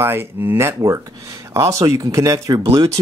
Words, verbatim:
Network. Also, you can connect through Bluetooth